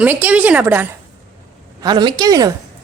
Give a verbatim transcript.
મેં કેવી છે ને આપણે હાલો મેં કેવી ને